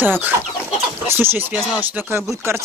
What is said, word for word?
Так, слушай, если бы я знала, что такая будет картина,